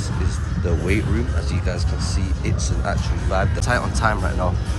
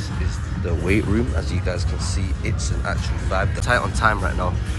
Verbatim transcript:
This is the weight room. As you guys can see, it's an actual vibe. They're tight on time right now.